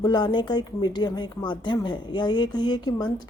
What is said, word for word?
बुलाने का एक मीडियम है, एक माध्यम है, या ये कहिए कि मंत्र